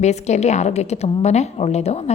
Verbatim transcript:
ಬೇಸಿಗೆಯಲ್ಲಿ ಆರೋಗ್ಯಕ್ಕೆ ತುಂಬಾ ಒಳ್ಳೆಯದು.